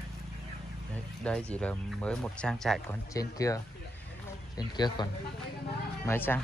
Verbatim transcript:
Đấy, đây chỉ là mới một trang trại, còn trên kia trên kia còn mấy trang